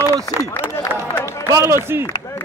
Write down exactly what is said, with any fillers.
Parle aussi. Parle aussi.